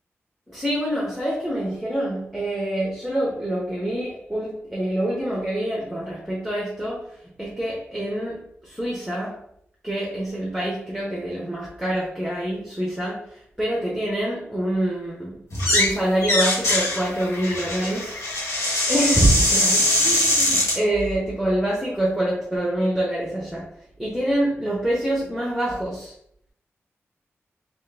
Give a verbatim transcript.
Sí, bueno, ¿sabes qué me dijeron? Eh, yo lo, lo que vi, ul- eh, lo último que vi con respecto a esto es que en Suiza, que es el país creo que de los más caros que hay, Suiza, pero que tienen un, un salario básico de cuatro mil dólares. Eh, tipo, el básico es cuatro mil dólares allá. Y tienen los precios más bajos.